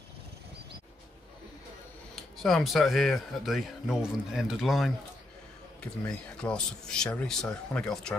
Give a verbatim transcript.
So I'm sat here at the northern end of the line, giving me a glass of sherry, so when I get off the tram